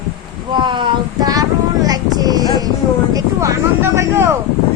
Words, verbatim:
Wow, দারুণ লাগছে। একটু আনন্দ পাই গো।